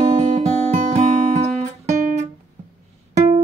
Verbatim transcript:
(no speech)